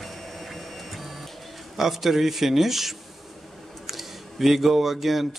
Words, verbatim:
After we finish, we go again